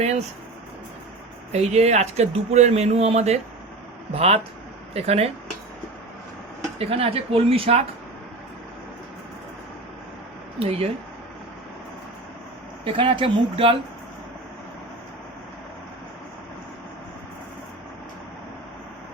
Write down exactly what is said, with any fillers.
friends এই যে আজকে দুপুরের মেনু আমাদের ভাত এখানে এখানে আছে কলমি শাক এই যে এখানে আছে মুগ ডাল